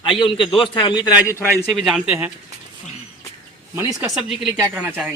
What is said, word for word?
आइए उनके दोस्त हैं अमित राय जी, थोड़ा इनसे भी जानते हैं। मनीष कश्यप जी के लिए क्या कहना चाहेंगे?